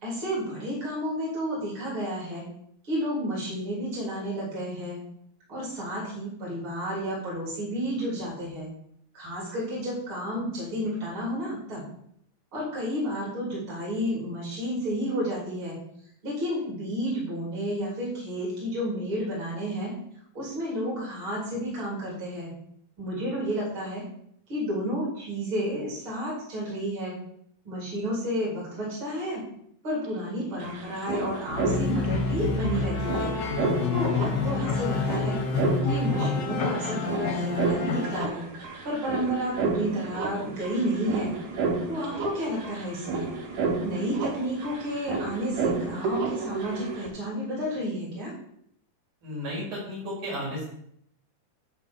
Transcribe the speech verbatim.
ऐसे बड़े कामों में तो देखा गया है कि लोग मशीनें भी चलाने लग गए हैं और साथ ही परिवार या पड़ोसी भी जुड़ जाते हैं। खास करके जब काम जल्दी निपटाना हो ना तब। और कई बार तो जुताई मशीन से ही हो जाती है, लेकिन बीज बोने या फिर खेत की जो मेड़ बनाने हैं उसमें लोग हाथ से भी काम करते हैं। मुझे तो ये लगता है कि दोनों चीजें साथ चल रही है। मशीनों से वक्त बचता है, पर पुरानी परंपराएं और आपसी मदद भी बनी रहती है। तो अब तो ऐसे लगता है कि मशीनों का असर थोड़ा ज्यादा ही दिखता है, पर परंपरा पूरी तरह गई नहीं है। तो आपको क्या लगता है इसमें? नई तकनीकों के आने से गांव की सामाजिक पहचान भी बदल रही है क्या? नई तकनीकों के आने